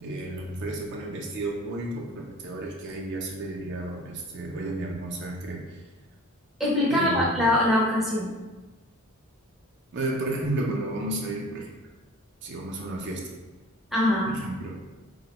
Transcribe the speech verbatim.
Eh, las mujeres se ponen vestidos muy comprometedores que hoy en día se le diría, este, oye, mi amor, ¿sabes qué? Explícame la, Eh, la- la ocasión. eh, por ejemplo, cuando vamos a ir, por ejemplo, si vamos a una fiesta, por Ajá. ejemplo.